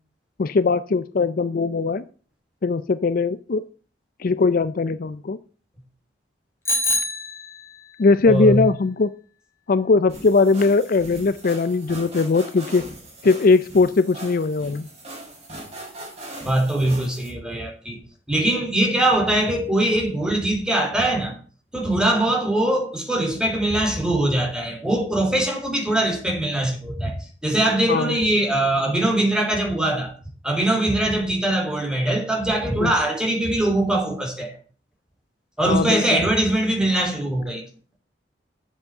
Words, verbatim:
उसके बाद से उसका एकदम बूम हुआ है, लेकिन उससे पहले किसी कोई जानता नहीं था उनको। वैसे अभी है ना, और हमको हमको सबके बारे में अवेयरनेस फैलानी जरूरत है बहुत, क्योंकि सिर्फ एक स्पोर्ट से कुछ नहीं होने वाला। बात तो बिल्कुल सही है भाई आपकी। लेकिन ये क्या होता है कि कोई एक गोल्ड जीत के आता है ना, तो थोड़ा बहुत वो उसको रिस्पेक्ट मिलना शुरू हो जाता है, वो प्रोफेशन को भी थोड़ा रिस्पेक्ट मिलना शुरू होता है। जैसे आप देख लो ना, ये अभिनव बिंद्रा का जब हुआ था, अभिनव बिंद्रा जब जीता था गोल्ड मेडल, तब जाके थोड़ा आर्चरी पे भी लोगों का फोकस है और उसको ऐसे एडवर्टाइजमेंट भी मिलना शुरू हो गई।